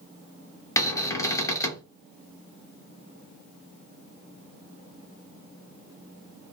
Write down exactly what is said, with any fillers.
(no speech)